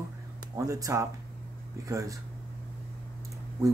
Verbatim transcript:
on the top because